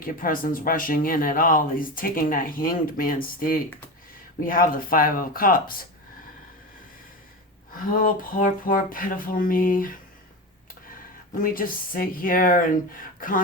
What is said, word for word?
Your person's rushing in at all. He's taking that hanged man state. We have the Five of Cups. Oh, poor, poor, pitiful me. Let me just sit here and con